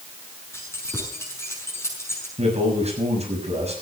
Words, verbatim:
If all this wounds were dressed,